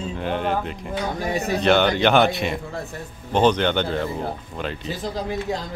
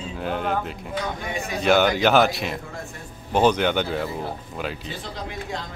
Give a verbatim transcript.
देखें यार, यहाँ अच्छे हैं बहुत ज़्यादा जो है वो वैरायटी है।